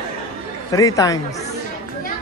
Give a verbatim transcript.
Three times.